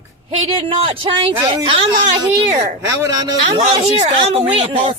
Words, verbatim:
He did not change it. I'm not here. How would I know? I'm not here. I'm a witness.